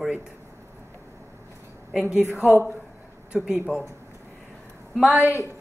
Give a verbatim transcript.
for it and give hope to people. My